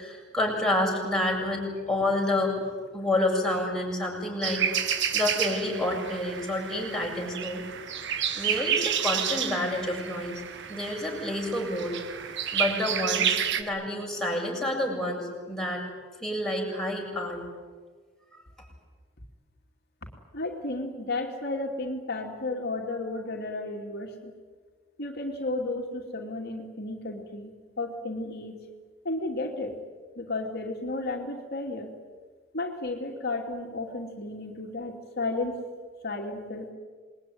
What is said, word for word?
Contrast that with all the wall of sound and something like the Fairly Odd Parents or Teen Titans Go, where it's a constant barrage of noise. There is a place for both, but the ones that use silence are the ones that feel like high art. I think that's why the Pink Panther or the Roadrunner are universal. You can show those to someone in any country, of any age, and they get it because there is no language barrier. My favorite cartoon often lean into that silence, silent film.